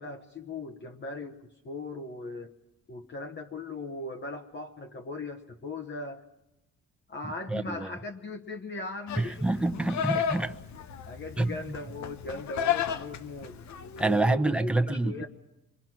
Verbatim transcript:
بقى في سي فود، جمبري وفوسفور و... والكلام ده كله، بلح بحر، كابوريا، استاكوزا. قعدني مع جامدة. الحاجات دي وتسيبني يا عم. الحاجات دي جامده موت، جامده موت موت موت. انا بحب الاكلات ال... والمشويات.